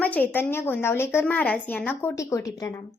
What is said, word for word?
चैतन्य गोंदावलेकर महाराज यांना कोटी कोटी प्रणाम।